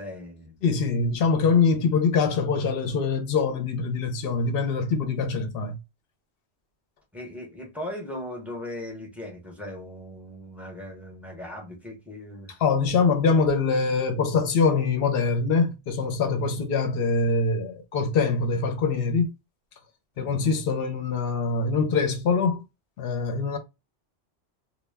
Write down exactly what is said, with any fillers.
Eh, Sì, sì, diciamo che ogni tipo di caccia poi ha le sue zone di predilezione, dipende dal tipo di caccia che fai. E, e- e poi do- dove li tieni? Cos'è? Una, ga- una gabbia? Che, che- Oh, diciamo, abbiamo delle postazioni moderne che sono state poi studiate col tempo dai falconieri, che consistono in, una- in un trespolo, eh, in una